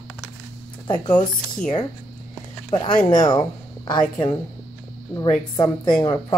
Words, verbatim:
that goes here, but I know I can rig something or